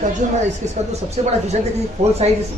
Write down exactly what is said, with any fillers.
का जो हमारा इसका तो सबसे बड़ा फीचर देखिए फोर साइड